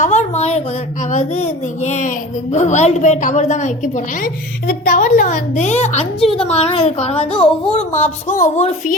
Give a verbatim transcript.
Tower மாதிரி அதாவது இந்த ஏன் இந்த வேர்ல்டு பேர் டவர் தான் நான் வைக்க போகிறேன். இந்த டவரில் வந்து அஞ்சு விதமான இருக்கும். வந்து ஒவ்வொரு மாப்ஸ்க்கும் ஒவ்வொரு ஃபீ